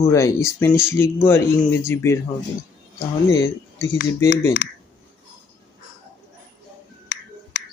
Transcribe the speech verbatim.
ঘুরাই, স্প্যানিশ লিখবো আর ইংরেজি বের হবে। তাহলে দেখি যে বেবেন,